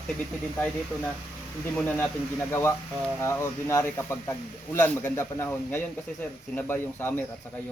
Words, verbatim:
activity din tayo dito na hindi muna natin ginagawa uh, ordinary kapag tag-ulan, maganda panahon. Ngayon kasi sir, sinabay yung summer at saka yung